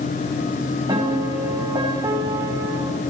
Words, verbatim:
(no speech)